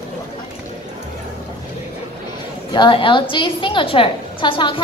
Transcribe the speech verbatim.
有 L G signature 敲敲看。